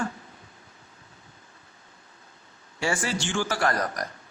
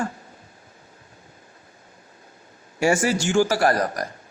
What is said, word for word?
ऐसे जीरो तक आ जाता है।